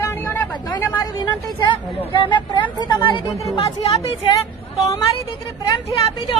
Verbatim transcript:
બધાને મારી વિનંતી છે કે અમે પ્રેમથી તમારી દીકરી પાછી આપી છે તો અમારી દીકરી પ્રેમથી આપી જો.